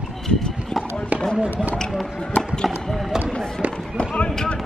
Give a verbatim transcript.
One more time, folks.